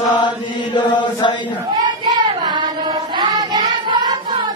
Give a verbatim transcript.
सजिलो छैन।